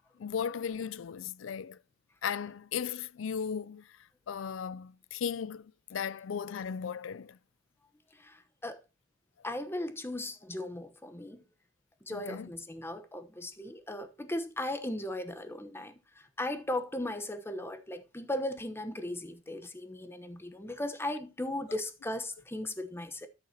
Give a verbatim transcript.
what will you choose? Like, and if you uh, think that both are important. Uh, I will choose JOMO for me. Joy of Okay. missing out, obviously, uh, because I enjoy the alone time. I talk to myself a lot. Like, people will think I'm crazy if they'll see me in an empty room because I do discuss things with myself.